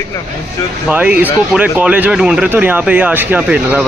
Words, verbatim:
भाई इसको पूरे कॉलेज में ढूंढ रहे थे और यहाँ पे ये आशिकियाँ पेल रहा है।